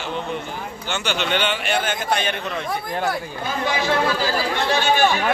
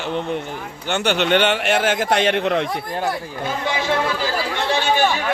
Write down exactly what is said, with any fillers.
জানতে আসলে এর আগে তৈরি করা হয়েছে।